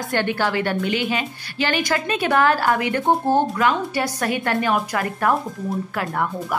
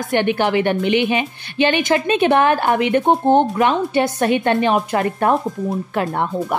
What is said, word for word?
से अधिक आवेदन मिले हैं, यानी छंटनी के बाद आवेदकों को ग्राउंड टेस्ट सहित अन्य औपचारिकताओं को पूर्ण करना होगा।